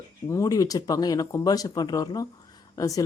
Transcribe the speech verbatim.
மூடி வச்சுருப்பாங்க. ஏன்னா கும்பாபிஷேகம் பண்ணுறவர்களும் சில